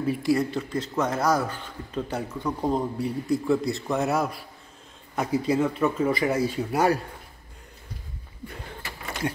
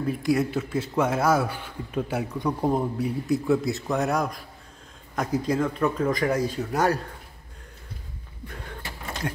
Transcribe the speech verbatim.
mil quinientos pies cuadrados en total, son como mil y pico de pies cuadrados. Aquí tiene otro closet adicional.